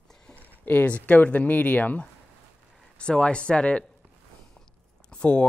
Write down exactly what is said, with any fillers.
is go to the medium. So I set it for